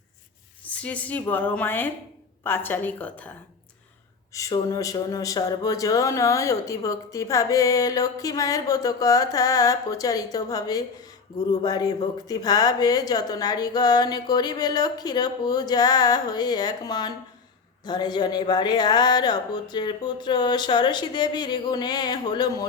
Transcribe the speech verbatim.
শ্রী শ্রী বড় মায়ের পাঁচালী কথা। শোনো শোনো সর্বজন অতি ভক্তিভাবে, লক্ষ্মী মায়ের ব্রত কথা প্রচারিতভাবে। গুরুবারে ভক্তিভাবে যত নারীগণ, করিবে লক্ষ্মীর পূজা হয়ে এক মন। ধনে জনে বারে আর অপুত্রের পুত্র, সরস্বী দেবীর গুণে হলো